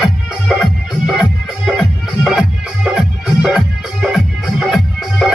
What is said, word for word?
(no speech)